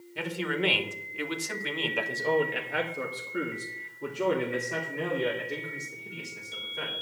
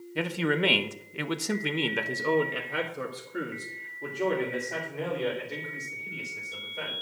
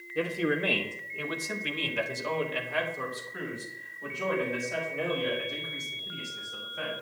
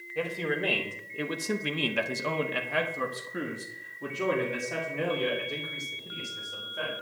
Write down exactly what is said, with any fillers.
Yet if he remained, it would simply mean that his own and Hagthorpe's crews would join in the Saturnalia and increase the hideousness of the fetish.